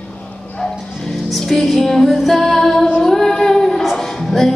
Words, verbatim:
Speaking without words.